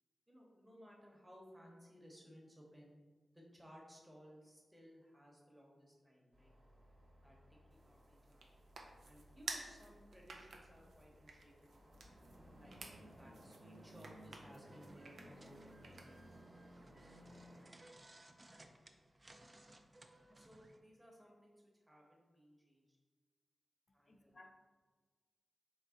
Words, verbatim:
You know, no matter how fancy restaurants open, the chaat stall still has the longest line, right? That tikki papdi chaat. And you know, some traditions are quite unshakable. Like that sweet shop is has been there for more than centuries. So these are some things which haven't been changed. And uh, Exactly.